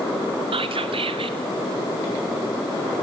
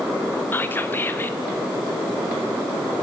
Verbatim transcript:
I can be in it.